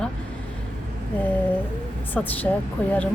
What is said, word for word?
e, satışa koyarım.